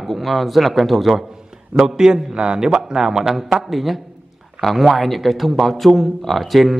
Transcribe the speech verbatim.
cũng rất là quen thuộc rồi. Đầu tiên là nếu bạn nào mà đang tắt đi nhé, à, ngoài những cái thông báo chung ở trên